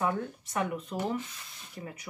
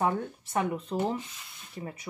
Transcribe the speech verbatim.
صل صلوا صوم كما تشوفوا.